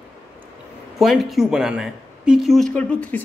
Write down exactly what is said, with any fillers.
point Q बनाना है, P Q equal to three